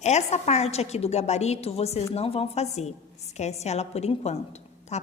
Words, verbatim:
Essa parte aqui do gabarito vocês não vão fazer, esquece ela por enquanto, tá?